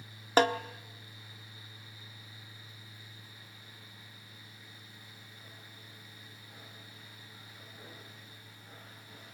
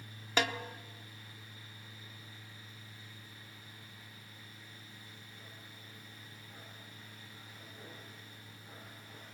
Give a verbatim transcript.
(no speech)